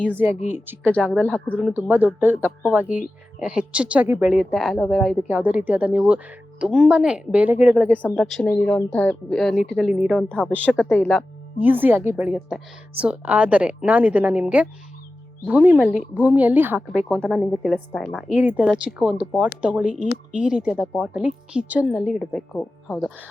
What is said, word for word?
ಈಸಿಯಾಗಿ ಚಿಕ್ಕ ಜಾಗದಲ್ಲಿ ಹಾಕಿದ್ರೂ ತುಂಬ ದೊಡ್ಡ ದಪ್ಪವಾಗಿ ಹೆಚ್ಚೆಚ್ಚಾಗಿ ಬೆಳೆಯುತ್ತೆ ಆಲೋವೆರಾ. ಇದಕ್ಕೆ ಯಾವುದೇ ರೀತಿಯಾದ ನೀವು ತುಂಬಾ ಬೇರೆ ಗಿಡಗಳಿಗೆ ಸಂರಕ್ಷಣೆ ನೀಡುವಂಥ ನಿಟ್ಟಿನಲ್ಲಿ ನೀಡುವಂಥ ಅವಶ್ಯಕತೆ ಇಲ್ಲ, ಈಸಿಯಾಗಿ ಬೆಳೆಯುತ್ತೆ. ಸೊ ಆದರೆ ನಾನು ಇದನ್ನು ನಿಮಗೆ ಭೂಮಿ ಮಲ್ಲಿ ಭೂಮಿಯಲ್ಲಿ ಹಾಕಬೇಕು ಅಂತ ನಾನು ನಿಮಗೆ ತಿಳಿಸ್ತಾ ಇಲ್ಲ. ಈ ರೀತಿಯಾದ ಚಿಕ್ಕ ಒಂದು ಪಾಟ್ ತಗೊಳ್ಳಿ, ಈ ಈ ರೀತಿಯಾದ ಪಾಟಲ್ಲಿ ಕಿಚನ್ನಲ್ಲಿ ಇಡಬೇಕು. ಹೌದು,